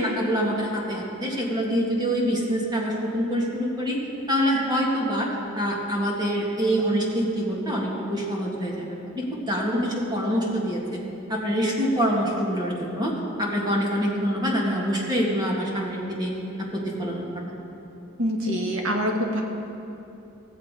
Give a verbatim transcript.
টাকাগুলো আমাদের হাতে আছে সেগুলো দিয়ে যদি ওই বিজনেসটা আমরা নতুন করে শুরু করি তাহলে হয়তো বা আমাদের এই অনিশ্চিত জীবনটা অনেকটুকু সহজ হয়ে যাবে। আপনি খুব দারুণ কিছু পরামর্শ দিয়েছেন আপনার এই সুপরামর্শগুলোর জন্য আপনাকে অনেক অনেক ধন্যবাদ। আমি অবশ্যই এগুলো আমার সামনের দিনে প্রতিফলন ঘটাবো। জি, আমারও খুব